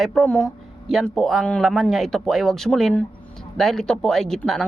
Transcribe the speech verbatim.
ay promo, yan po ang laman niya. Ito po ay huwag sumulin dahil ito po ay gitna ng